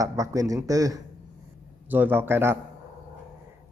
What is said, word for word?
và quyền riêng tư, rồi vào cài đặt.